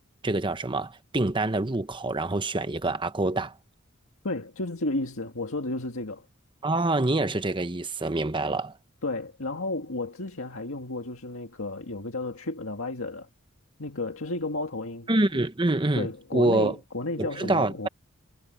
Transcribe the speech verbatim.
这个叫什么订单的入口，然后选一个 Agoda。对，就是这个意思。我说的就是这个。啊，你也是这个意思，明白了。对，然后我之前还用过，就是那个有个叫做 TripAdvisor 的，那个就是一个猫头鹰。嗯嗯对，嗯，国内我国内我叫什么？知道，我